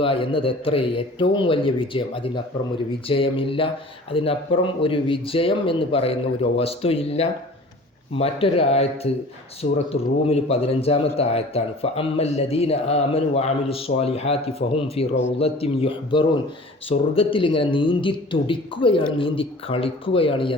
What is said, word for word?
എന്നത് എത്ര ഏറ്റവും വലിയ വിജയം. അതിനപ്പുറം ഒരു വിജയമില്ല. അതിനപ്പുറം ഒരു വിജയം എന്ന് പറയുന്ന ഒരു വസ്തു ഇല്ല. മറ്റൊരു ആയത്ത് സൂറത്ത് റൂമിൽ പതിനഞ്ചാമത്തെ ആയത്താണ്. ഫഅമ്മല്ലദീന ആമനു വഅമിലുസ്സാലിഹാത്തി ഫഹും ഫി റൗളത്തിൻ യുഹ്ബറൂൻ. സ്വർഗത്തിൽ ഇങ്ങനെ നീന്തി തുടിക്കുകയാണ്, നീന്തി കളിക്കുകയാണ്.